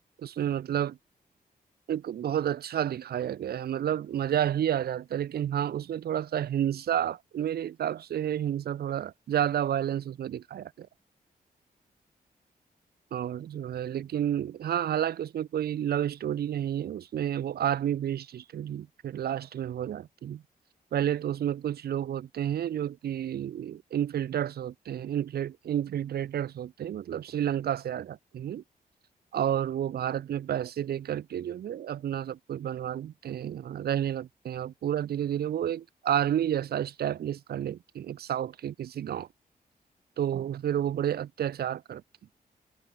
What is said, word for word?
उसमें मतलब एक बहुत अच्छा दिखाया गया है, मतलब मजा ही आ जाता है। लेकिन हाँ, उसमें थोड़ा सा हिंसा मेरे हिसाब से है, हिंसा थोड़ा ज्यादा वायलेंस उसमें दिखाया गया। और जो है लेकिन हाँ, हालांकि उसमें कोई लव स्टोरी नहीं है, उसमें वो आर्मी बेस्ड स्टोरी फिर लास्ट में हो जाती है। पहले तो उसमें कुछ लोग होते हैं जो कि इनफिल्टर्स होते हैं, इनफिल्ट्रेटर्स होते हैं, मतलब श्रीलंका से आ जाते हैं। और वो भारत में पैसे दे करके जो है अपना सब कुछ बनवा लेते हैं, यहाँ रहने लगते हैं, और पूरा धीरे धीरे वो एक आर्मी जैसा इस्टेब्लिश कर लेते हैं एक साउथ के किसी गांव। तो फिर वो बड़े अत्याचार करते हैं।